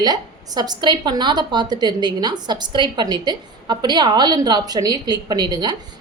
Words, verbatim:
இல்லை சப்ஸ்கிரைப் பண்ணாத பார்த்துட்டு இருந்தீங்கன்னா சப்ஸ்கிரைப் பண்ணிவிட்டு அப்படியே ஆல்ன்ற ஆப்ஷனையும் கிளிக் பண்ணிவிடுங்க.